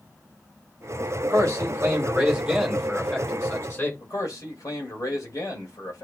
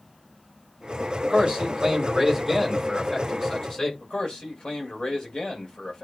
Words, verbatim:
Of course, he claimed to raise again for effecting such a state. Of course, he claimed to raise again for effecting